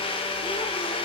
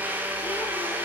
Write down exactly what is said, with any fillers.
(no speech)